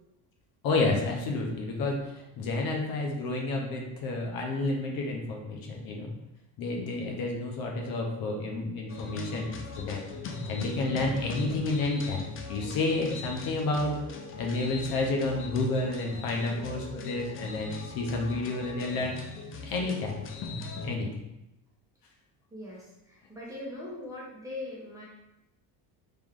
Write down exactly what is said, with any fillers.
Oh, yes, absolutely. Because Gen Alpha is growing up with uh, unlimited information. You know, they, they there's no shortage of uh, im- information for them, and they can learn anything in any time. You say something about, and they will search it on Google and find a course for this, and then see some videos, and they learn anytime, anything. Yes, but you know what they might